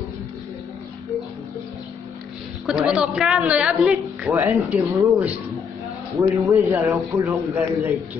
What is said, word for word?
كنت متوقعة انه يقابلك. وانت بروست والوزراء كلهم قالوا لك